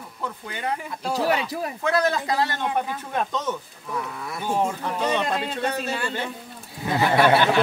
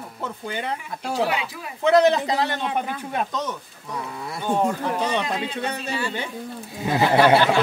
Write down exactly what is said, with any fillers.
por fuera, a todos. Lechuga, fuera de las canales no, papi chuga, a todos. A todos. Ah. No, a todos, a papi chuga desde bebé.